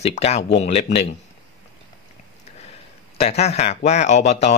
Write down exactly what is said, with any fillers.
สิบเก้าวงเล็บหนึ่งแต่ถ้าหากว่าอบต.อ